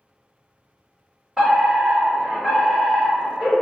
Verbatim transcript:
(no speech)